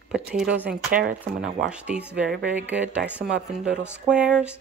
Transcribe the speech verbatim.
potatoes and carrots. I'm going to wash these very, very good. Dice them up in little squares.